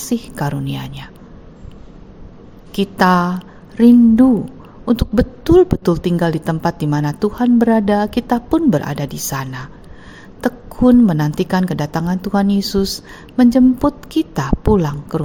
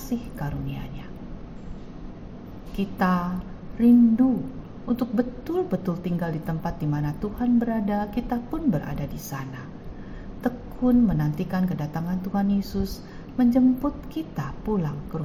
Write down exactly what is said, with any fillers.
kasih karunia-Nya. Kita rindu untuk betul-betul tinggal di tempat di mana Tuhan berada, kita pun berada di sana. Tekun menantikan kedatangan Tuhan Yesus menjemput kita pulang ke rumah.